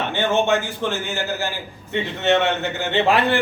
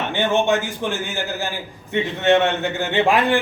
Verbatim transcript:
నేను రూపాయి తీసుకోలేదు నీ దగ్గర కానీ శ్రీకృష్ణదేవరాయల దగ్గర రేపు ఆంజనేయ